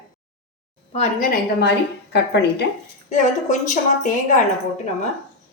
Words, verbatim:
பாருங்கள், நான் இந்த மாதிரி கட் பண்ணிட்டேன். இதை வந்து கொஞ்சமாக தேங்காய் எண்ணெய் போட்டு நம்ம